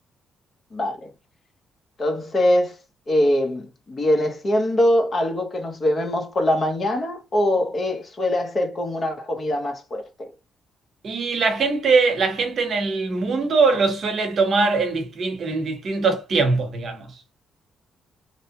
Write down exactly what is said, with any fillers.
Vale. Entonces, eh, ¿viene siendo algo que nos bebemos por la mañana o eh, suele hacer con una comida más fuerte? Y la gente, la gente en el mundo lo suele tomar en, distin- en distintos tiempos, digamos.